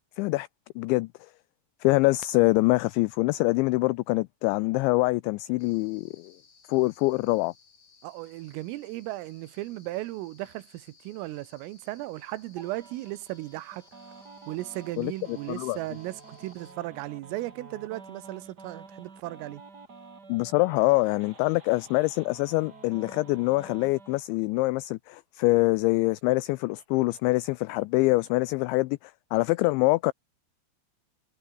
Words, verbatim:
فيها ضحك بجد، فيها ناس دمها خفيف، والناس القديمة دي برضو كانت عندها وعي تمثيلي فوق فوق الروعة. اه الجميل ايه بقى ان فيلم بقاله دخل في ستين ولا سبعين سنة ولحد دلوقتي لسه بيضحك ولسه ولسه جميل بيتفرجوا ولسه عليه. الناس كتير بتتفرج عليه زيك انت دلوقتي مثلا لسه بتف- بتحب تتفرج عليه. بصراحة اه يعني انت عندك اسماعيل ياسين اساسا اللي خد ان هو خلاه يتمثل، ان هو يمثل في زي اسماعيل ياسين في الاسطول، واسماعيل ياسين في الحربية، واسماعيل ياسين في الحاجات دي. على فكرة المواقع